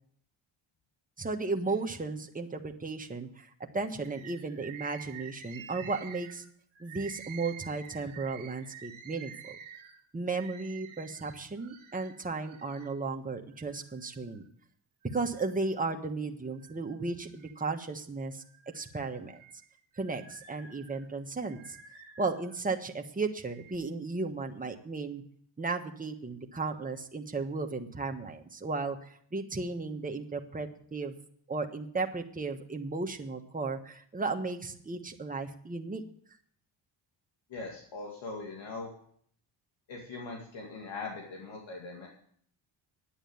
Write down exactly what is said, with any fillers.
So the emotions, interpretation, attention, and even the imagination are what makes this multi-temporal landscape meaningful. Memory, perception, and time are no longer just constrained because they are the medium through which the consciousness experiments, connects, and even transcends. Well, in such a future, being human might mean navigating the countless interwoven timelines while retaining the interpretative or interpretive emotional core that makes each life unique. Yes, also, you know, if humans can inhabit a multi